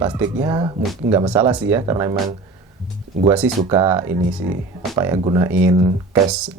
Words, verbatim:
plastiknya mungkin nggak masalah sih ya, karena memang gua sih suka ini sih apa ya gunain case